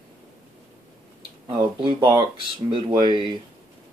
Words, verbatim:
uh, Blue Box Midway